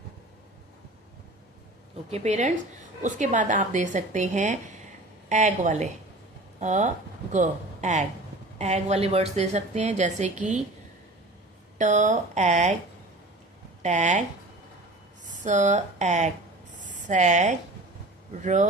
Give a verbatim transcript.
okay parents, उसके बाद आप दे सकते हैं एग वाले, अ ग, एग, एग वाले वर्ड्स दे सकते हैं, जैसे कि ट एग, टैग, स एग, सैग, र